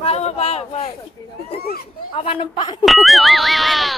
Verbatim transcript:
Pak, Pak, Pak. Apa numpak?